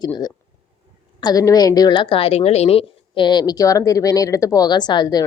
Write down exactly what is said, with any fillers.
ഇരിക്കുന്നത്. അതിനു വേണ്ടിയുള്ള കാര്യങ്ങൾ ഇനി മിക്കവാറും തിരുമേനിയുടെ അടുത്ത് പോകാൻ സാധ്യതയുണ്ട്.